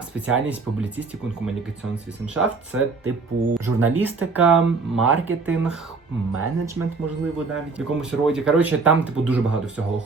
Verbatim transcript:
спеціальність публіцистику und Kommunikationswissenschaft. Це типу журналістика, маркетинг, менеджмент, можливо, навіть в якомусь роді. Коротше, там типу дуже багато всього